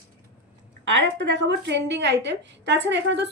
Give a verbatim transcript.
আর একটা দেখাবো trending item. তাছাড়া এখানে তো